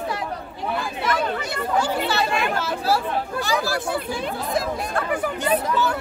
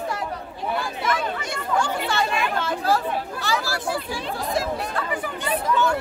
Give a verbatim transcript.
It's prophesied in the Bible. I want you to simply